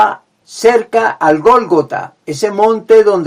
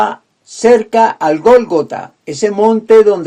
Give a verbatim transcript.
cerca al Gólgota, ese monte donde